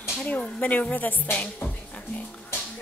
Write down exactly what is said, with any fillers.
How do you maneuver this thing? Okay.